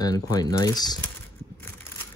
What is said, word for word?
and quite nice.